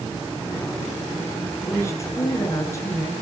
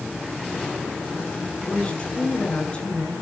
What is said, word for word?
Please,